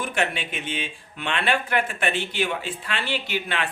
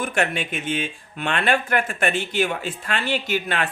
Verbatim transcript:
दूर करने के लिए मानवकृत तरीके व स्थानीय कीटनाशक